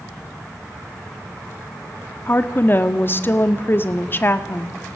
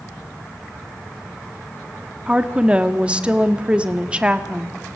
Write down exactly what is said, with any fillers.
Hardquanonne was still in prison at Chatham.